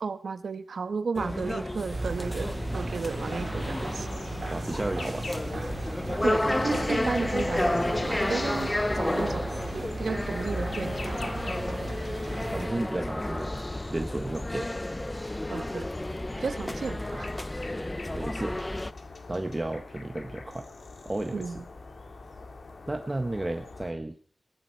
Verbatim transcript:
哦，玛格丽好，如果玛格丽特的那个，我觉得玛格丽特这样子，啊，比较有吧。对，就是一般的黑白，我觉得找那种比较统一的店去找。反正比较常见连锁那种店。哦，对，比较常见吧。也是，然后也比较便宜，跟比较快，偶尔也会吃。嗯、那那那个嘞，在